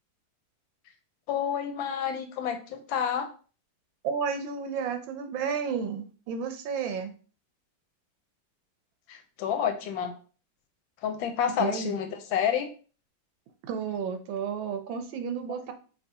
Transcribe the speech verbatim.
Oi, Mari, como é que tu tá? Oi, Júlia, tudo bem? E você? Tô ótima. Como tem E passado? Assistindo aí? muita série? Tô, tô conseguindo botar.